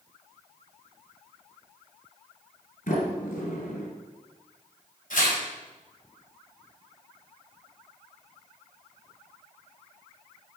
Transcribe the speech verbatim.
(no speech)